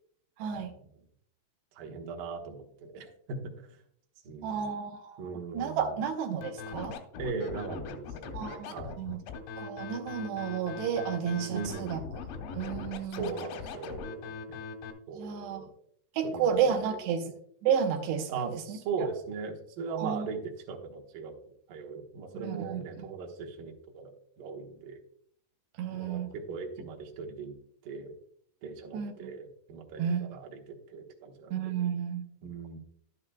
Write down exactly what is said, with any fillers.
はい。大変だなと思って。普通に。うああ、ながん。長野ですか？ええ、長野です。ああ、なるほど。あー、長野で、あ、電車通うん。学。うーん。そうなんですよ。じゃあ、結構レアなケース、レアなケースなんあ、ですね。じゃあ、そうですね。普通はまあ歩いて近くの中学通う。まあそれうんうもね、友ん達と一緒に行くとかが多いんで、うん。まあ結構駅まで一人で行って、電車乗っうん。て、またうん。駅から歩いてってって感じなうん。んで。うん。うん。